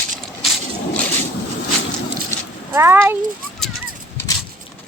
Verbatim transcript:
Bye.